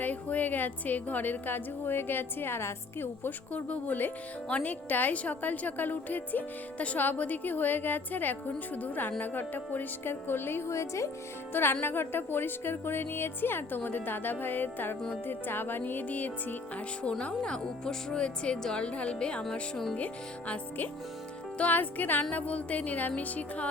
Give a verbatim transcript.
তাই হয়ে গেছে, ঘরের কাজ হয়ে গেছে। আর আজকে উপোস করব বলে অনেকটাই সকাল সকাল উঠেছি, তা সব ওদিকে হয়ে গেছে। আর এখন শুধু রান্নাঘরটা পরিষ্কার করলেই হয়ে যায়। তো রান্নাঘরটা পরিষ্কার করে নিয়েছি, আর তোমাদের দাদা ভাইয়ের তার মধ্যে চা বানিয়ে দিয়েছি। আর সোনাও না উপোস রয়েছে, জল ঢালবে আমার সঙ্গে আজকে। তো আজকে রান্না বলতে নিরামিষই খাওয়া